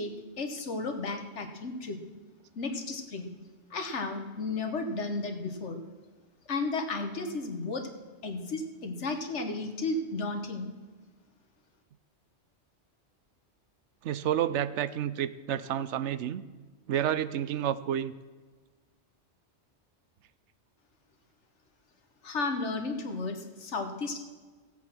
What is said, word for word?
a solo backpacking trip next spring. I have never done that before, and the ideas is both exist, exciting and a little daunting. A solo backpacking trip that sounds amazing. Where are you thinking of going? I'm learning towards Southeast